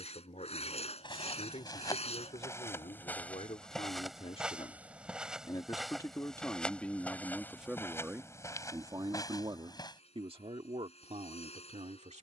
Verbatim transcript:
of Martin Hill, renting some fifty acres of land with a right of way finished city. And at this particular time, being now the month of February, and fine open weather, he was hard at work plowing and preparing for spring.